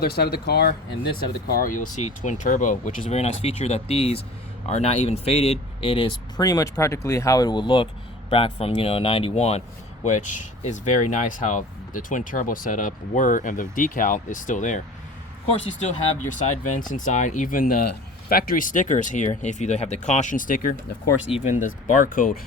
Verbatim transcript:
Other side of the car and this side of the car, you'll see twin turbo, which is a very nice feature that these are not even faded. It is pretty much practically how it will look back from, you know, ninety-one, which is very nice how the twin turbo setup were and the decal is still there. Of course, you still have your side vents inside, even the factory stickers here. If you have the caution sticker, of course, even the barcode